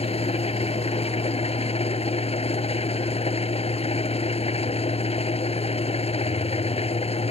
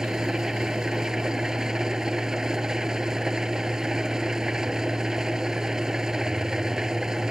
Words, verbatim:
(no speech)